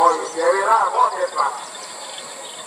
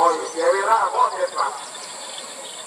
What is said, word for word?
เสียเวลาเพราะเด็ดมา